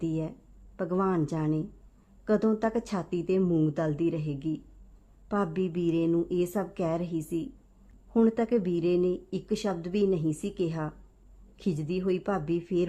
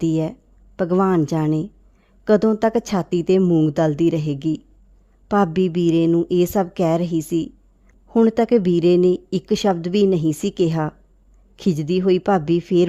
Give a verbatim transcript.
ਦਿੱਤੀ ਹੈ, ਭਗਵਾਨ ਜਾਣੇ ਕਦੋਂ ਤੱਕ ਛਾਤੀ 'ਤੇ ਮੂੰਗ ਦਲਦੀ ਰਹੇਗੀ। ਭਾਬੀ ਵੀਰੇ ਨੂੰ ਇਹ ਸਭ ਕਹਿ ਰਹੀ ਸੀ। ਹੁਣ ਤੱਕ ਵੀਰੇ ਨੇ ਇੱਕ ਸ਼ਬਦ ਵੀ ਨਹੀਂ ਸੀ ਕਿਹਾ। ਖਿਝਦੀ ਹੋਈ ਭਾਬੀ ਫੇਰ